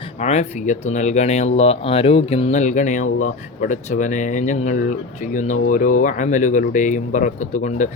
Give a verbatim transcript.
ആഫിയത്ത് നൽകണേ അല്ലാ, ആരോഗ്യം നൽകണേ അല്ലാ. പടച്ചവനെ, ഞങ്ങൾ ചെയ്യുന്ന ഓരോ അമലുകളുടെയും ബറക്കത്ത് കൊണ്ട്